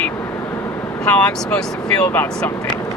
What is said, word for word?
how I'm supposed to feel about something.